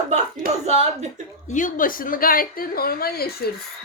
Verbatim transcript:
Bakmıyoruz abi. Yılbaşını gayet de normal yaşıyoruz.